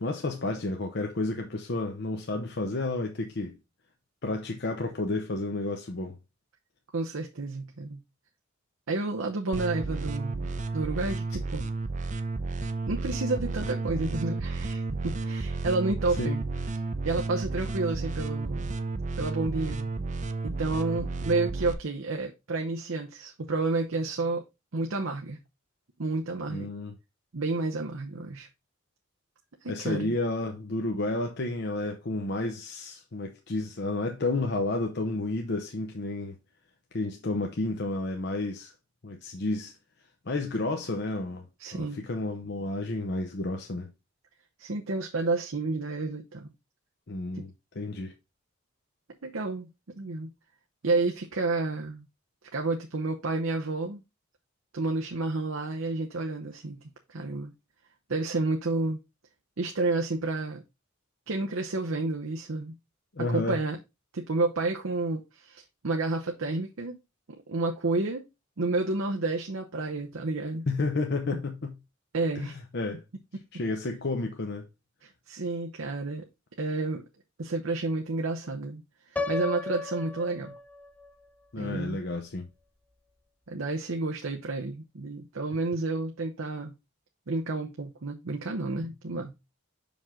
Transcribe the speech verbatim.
Mas faz parte, né? Qualquer coisa que a pessoa não sabe fazer, ela vai ter que praticar para poder fazer um negócio bom. Com certeza, cara. Aí o lado bom da Aiva do, do Uruguai é que, tipo, não precisa de tanta coisa, entendeu? Ela não entope. E ela passa tranquila, assim, pelo, pela bombinha. Então, meio que ok, é pra iniciantes. O problema é que é só muito amarga. Muito amarga. Hum. Bem mais amarga, eu acho. É, essa ali, ela, do Uruguai, ela tem, ela é com mais, como é que diz? Ela não é tão ralada, tão moída assim que nem que a gente toma aqui, então ela é mais, como é que se diz? Mais grossa, né? Sim. Ela fica uma moagem mais grossa, né? Sim, tem uns pedacinhos da erva e tal. Hum, entendi. É legal, é legal. E aí fica, ficava tipo meu pai e minha avó tomando chimarrão lá e a gente olhando assim, tipo, caramba, deve ser muito estranho assim pra quem não cresceu vendo isso, acompanhar. Uhum. Tipo, meu pai com uma garrafa térmica, uma cuia, no meio do Nordeste na praia, tá ligado? É. É, chega a ser cômico, né? Sim, cara. É, eu sempre achei muito engraçado. Mas é uma tradição muito legal. É, é legal, sim. Vai dar esse gosto aí pra ele. De, pelo menos eu tentar brincar um pouco, né? Brincar não, né? Tomar.